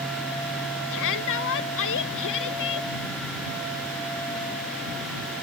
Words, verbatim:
ten dollars? Are you kidding me?